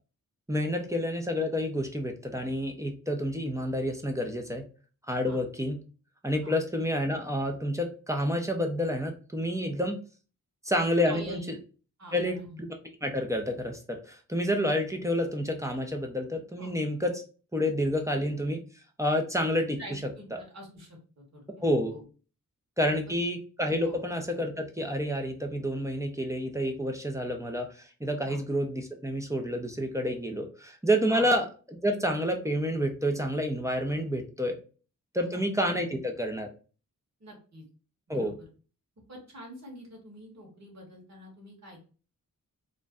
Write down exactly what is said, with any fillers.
मेहनत केल्याने सगळ्या काही गोष्टी भेटतात आणि एक तर तुमची इमानदारी असणं गरजेचं आहे. हार्ड हां, वर्किंग आणि हां. प्लस तुम्ही आहे ना अ, तुमच्या कामाच्या बद्दल आहे ना, तुम्ही एकदम चांगले आणि लॉयल. तुमचे हां, हां. लॉयल्टी मॅटर करतं खरंच तर. तुम्ही जर लॉयल्टी ठेवलात तुमच्या कामाच्या बद्दल, तर तुम्ही हो. नेमकंच पुढे दीर्घकालीन तुम्ही अ, चांगलं टिकू ब्राईट शकता. फ्युचर असू शकतं थोडक्यात. हो. हो. कारण की बरोबर. काही हो. लोकं पण असं करतात, की "अरे यार, इथं मी दोन महिने केले, इथं एक वर्ष झालं मला, इथं काहीच हां, ग्रोथ दिसत नाही, मी सोडलं, दुसरीकडे गेलो." जर हां. तुम्हाला जर चांगला पेमेंट भेटतोय, चांगला एन्व्हायर्नमेंट भेटतोय, तर तुम्ही का नाही तिथं करणार? नक्कीच. हो. बरोबर. खूपच छान सांगितलं तुम्ही नोकरी बदलताना तुम्ही काय